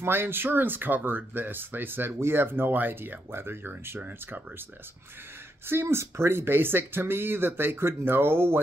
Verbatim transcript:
my insurance covered this. They said, we have no idea whether your insurance covers this. Seems pretty basic to me that they could know what